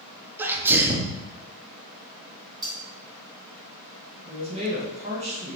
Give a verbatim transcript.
It was made of parsley.